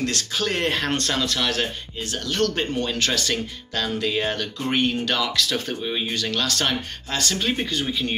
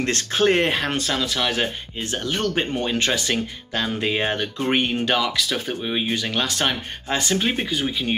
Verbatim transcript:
This clear hand sanitizer is a little bit more interesting than the, uh, the green dark stuff that we were using last time, uh, simply because we can use